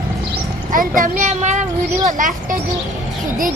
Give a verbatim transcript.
અને તમે અમારા વિડીયો લાસ્ટ સુધી